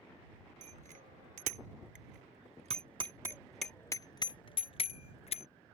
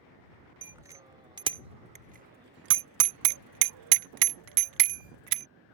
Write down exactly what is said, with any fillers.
(no speech)